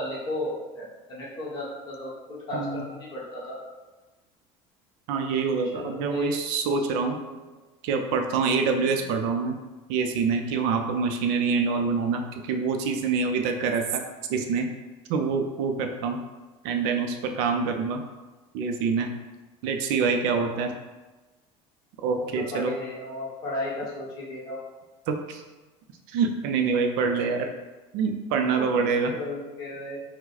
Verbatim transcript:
देखो कनेक्ट हो जाता तो कुछ खास फर्क हम्म, नहीं पड़ता था। हाँ यही होता था। अब मैं वही सोच रहा हूँ कि अब पढ़ता हूँ, ए डब्ल्यू एस पढ़ रहा हूँ मैं। ये सीन है कि वहाँ पर मशीनरी एंड ऑल बनाना, क्योंकि वो चीज़ नहीं अभी तक कर रखा इसने, तो वो वो करता हूँ एंड देन उस पर काम करूँगा। ये सीन है, लेट्स सी भाई क्या होता है। ओके चलो। पढ़े और पढ़ाई का सोच ही नहीं रहा हूँ। तो नहीं नहीं भाई पढ़ ले यार, पढ़ना तो पढ़ेगा।